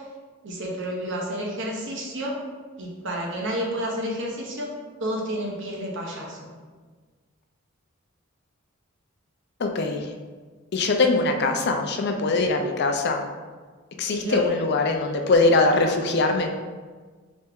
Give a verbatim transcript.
y se prohibió hacer ejercicio, y para que nadie pueda hacer ejercicio, todos tienen pies de payaso. Ok, y yo tengo una casa, yo me puedo ir a mi casa. ¿Existe un lugar en donde pueda ir a refugiarme?